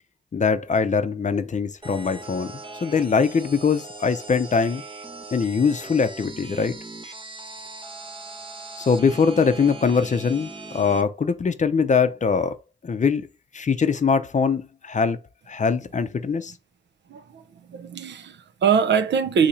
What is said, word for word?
that I learn many things from my phone. So they like it because I spend time in useful activities, right? So before the wrapping up conversation, uh, could you please tell me that uh, will future smartphone help health and fitness? Uh, I think